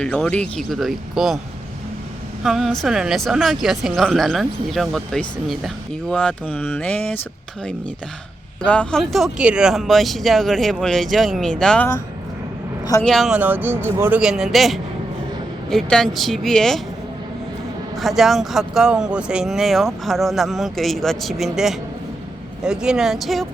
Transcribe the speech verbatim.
놀이기구도 있고 황소년의 소나기가 생각나는 이런 것도 있습니다. 이화 동네 숲터입니다. 제가 황토길을 한번 시작을 해볼 예정입니다. 방향은 어딘지 모르겠는데 일단 집 위에 가장 가까운 곳에 있네요. 바로 남문교이가 집인데 여기는 체육